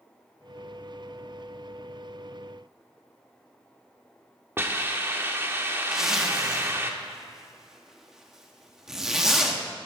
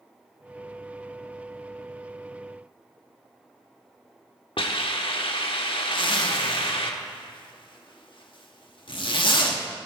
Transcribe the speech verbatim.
(no speech)